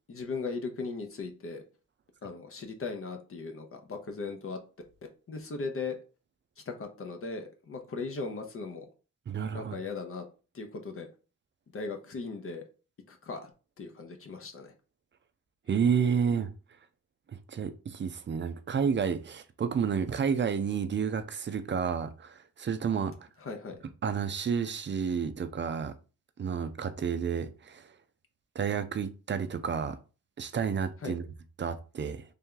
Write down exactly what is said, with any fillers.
自分がいる国についてあの知りたいなっていうのが漠然とあって、でそれで来たかったので、まあ、これ以上待つのもなんか嫌だなっていうことで、大学院で行くかっていう感じで来ましたね。ええー、めっちゃいいですね。なんか海外、僕もなんか海外に留学するか、それとも、はいはい。あの、修士とかの過程で大学行ったりとかしたいなっていうのがずっとあって、